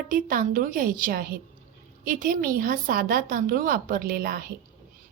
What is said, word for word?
वाटी तांदूळ घ्यायचे आहेत. इथे मी हा साधा तांदूळ वापरलेला आहे.